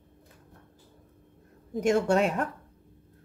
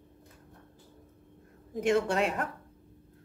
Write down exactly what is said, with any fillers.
이제 이거 뭐야?